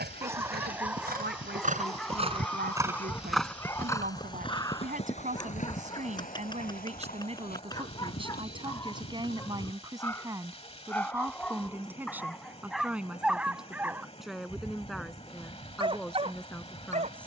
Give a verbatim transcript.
Crossing over this white waistcoat, over a glass or blue coat, and along to that. We had to cross a little stream, and when we reached the middle of the footbridge, I tugged yet again at mine imprisoned hand, with a half-formed intention of throwing myself into the brook, with an embarrassed air. I was in the south of France.